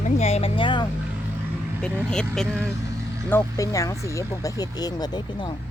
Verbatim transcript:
มันใหญ่มันยาวเป็นเห็ดเป็นนกเป็นหยังสีผมก็เห็ดเองหมดได้พี่น้อง